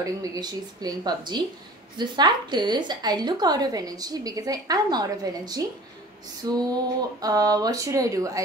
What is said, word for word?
because she's playing P U B G. So the fact is, I look out of energy because I am out of energy. So uh, what should I do? I